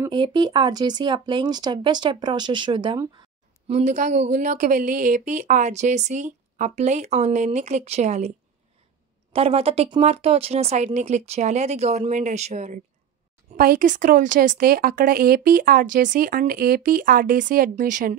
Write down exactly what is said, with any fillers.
APRJC applying step by step process చూద్దాం. ముందుగా గూగుల్లోకి వెళ్ళి ఏపీఆర్జేసీ అప్లై ఆన్లైన్ని క్లిక్ చేయాలి. తర్వాత టిక్ మార్క్తో వచ్చిన సైట్ని క్లిక్ చేయాలి, అది గవర్నమెంట్ అష్యూర్డ్. పైకి స్క్రోల్ చేస్తే అక్కడ ఏపీఆర్జేసీ అండ్ ఏపీఆర్డీసీ అడ్మిషన్